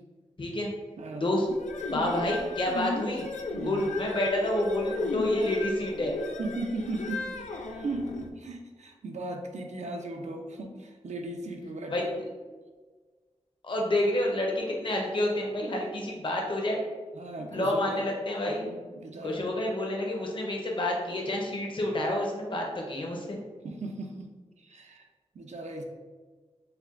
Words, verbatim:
ठीक है दोस्त। वाह भाई क्या बात हुई? बोल, मैं बैठा था वो बोल तो ये लेडी सीट है। बात की कि यहाँ से उठो, लेडीज सीट पे भाई बैठो। और देख रहे हो लड़के कितने हल्के होते हैं भाई, हल्की सी बात हो जाए हाँ खुश लौ हो मारने गए। लगते हैं भाई। खुश बेचारे। हो गए, बोलने लगे उसने मेरे से बात की है, चाहे सीट से उठाया हो उसने बात तो की है मुझसे। बेचारा